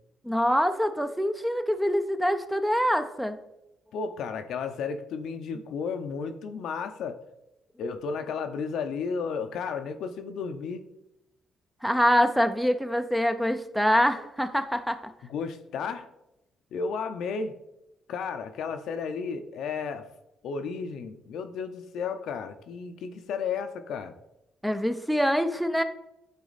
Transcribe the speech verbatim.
Nossa, tô sentindo que felicidade toda é essa. Pô, cara, aquela série que tu me indicou é muito massa. Eu tô naquela brisa ali, eu- cara, eu nem consigo dormir. Ah, sabia que você ia gostar. Gostar? Eu amei. Cara, aquela série ali é Origem. Meu Deus do céu, cara. Que, que, que série é essa, cara? É viciante, né?